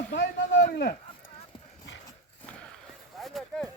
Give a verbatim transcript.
பயந்தாங்க வரீங்களே